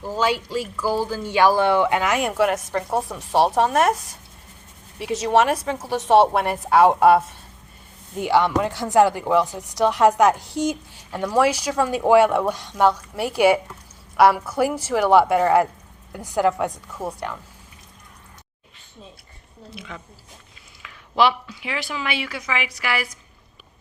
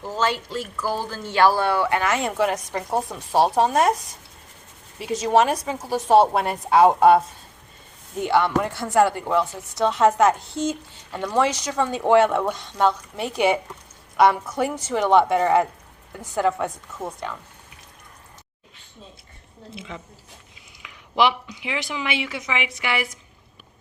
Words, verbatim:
lightly golden yellow, and I am going to sprinkle some salt on this, because you want to sprinkle the salt when it's out of the, um, when it comes out of the oil, so it still has that heat and the moisture from the oil that will make it um, cling to it a lot better at, instead of as it cools down. Okay. Well, here are some of my yuca fries, guys.